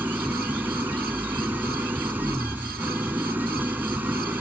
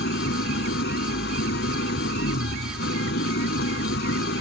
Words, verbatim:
(no speech)